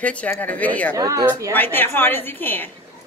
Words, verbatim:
Picture, I got a video. Right there. Right there, hard as you can.